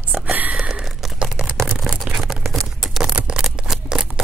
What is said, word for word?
So